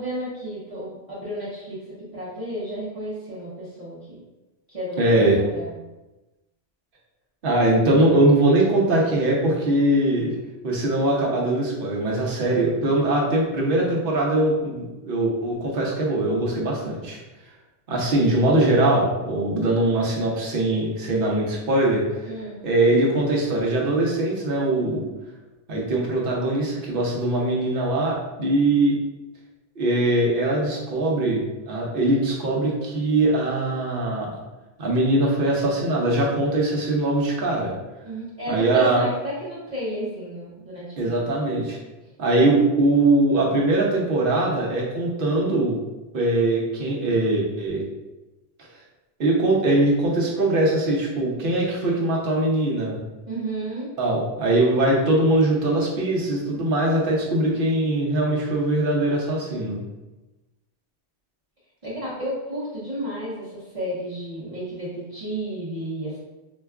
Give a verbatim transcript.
Vendo aqui, tô abri o Netflix aqui pra ver, já reconheci uma pessoa aqui, que é do mesmo É. lugar. Ah, então não- eu não vou nem contar quem é, porque senão eu vou acabar dando spoiler. Mas a série, pelo- a tem- primeira temporada eu, eu, eu confesso que é boa, eu gostei bastante. Assim, de um modo geral, ou dando uma sinopse sem, sem dar muito spoiler, Hum, é, ele conta a história de adolescentes, né? O, aí tem um protagonista que gosta de uma menina lá e é, ela descobre, a- ele descobre que a, a menina foi assassinada. Já conta isso assim logo de cara. hum. É, Aí apareceu a, até aqui no trailerzinho do Netflix. exatamente. Aí o, o- a primeira temporada é contando é, quem é, é, ele conta, ele conta esse progresso assim, tipo, quem é que foi que matou a menina, Uhum. tal. Aí vai todo mundo juntando as pistas e tudo mais até descobrir quem realmente foi o verdadeiro assassino. Legal, eu curto demais essas séries de meio que detetive,